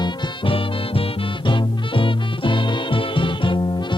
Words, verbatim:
(no speech)